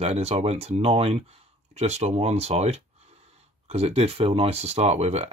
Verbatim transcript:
then is I went to nine just on one side, because it did feel nice to start with.